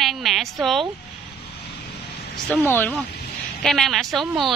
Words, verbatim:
Mang mã số số mười đúng không? Cây mang mã số mười.